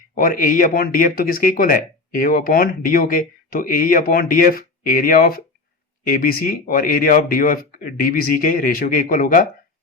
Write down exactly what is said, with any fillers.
और ए ई upon D F तो किसके इक्वल है, ए ओ अपॉन डी ओ के। तो ए ई upon D F area of A B C और area of D O F D B C के रेशियो के इक्वल होगा।